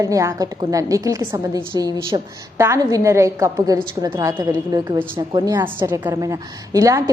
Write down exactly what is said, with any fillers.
ఆకట్టుకున్న నిఖిల్కి సంబంధించిన ఈ విషయం తాను విన్నర్ అయి కప్పు గెలుచుకున్న తర్వాత వెలుగులోకి వచ్చిన కొన్ని ఆశ్చర్యకరమైన ఇలాంటి